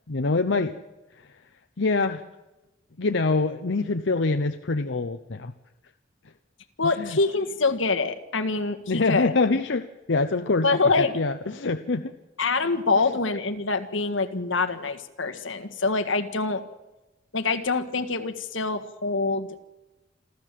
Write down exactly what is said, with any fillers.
You know, it might, yeah, you know, Nathan Fillion is pretty old now. Well, he can still get it. I mean, he yeah, could. He sure, yes, of course. But like, yeah. Adam Baldwin ended up being like not a nice person. So like, I don't, like, I don't think it would still hold